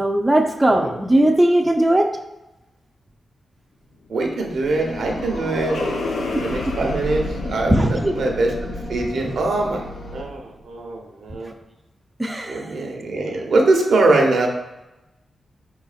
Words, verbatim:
Let's go. Do you think you can do it? We can do it. I can do it. In the next five minutes, I'll do my best with Fijian. Oh my. Oh, oh, man. Yeah, yeah. What's the score right now?